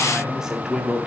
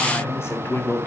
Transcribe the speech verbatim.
I am central road.